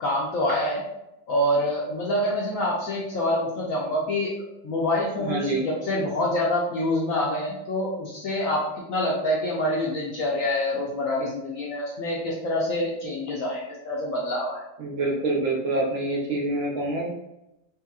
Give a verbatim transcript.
काम तो आया है और मतलब अगर वैसे मैं आपसे एक सवाल पूछना चाहूँगा कि मोबाइल हाँ फ़ोन्स जी। जब से बहुत ज़्यादा यूज़ में आ गए हैं, तो उससे आपको कितना लगता है कि हमारी जो दिनचर्या है, रोज़मर्रा की ज़िंदगी में, उसमें किस तरह से चेंजेज़ आए हैं, किस तरह से बदलाव आए हैं? बिल्कुल, बिल्कुल, आपने ये चीज़ भी मैं कहूँगा